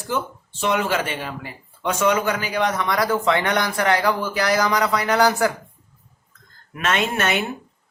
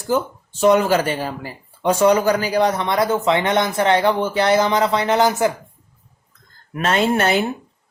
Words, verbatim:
को सॉल्व कर देंगे अपने, और सॉल्व करने के बाद हमारा जो फाइनल आंसर आएगा वो क्या आएगा, हमारा फाइनल आंसर नाइन नाइन